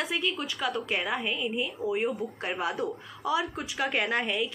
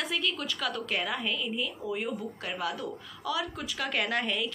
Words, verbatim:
जैसे कि कुछ का तो कहना है इन्हें ओयो बुक करवा दो और कुछ का कहना है